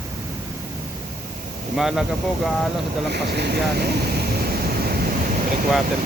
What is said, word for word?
Umalaga po, gaalaw sa Dalampasigan, no? Breakwater